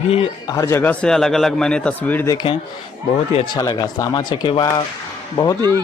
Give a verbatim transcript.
भी हर जगह से अलग अलग मैंने तस्वीर देखे, बहुत ही अच्छा लगा। श्यामा चकेवा बहुत ही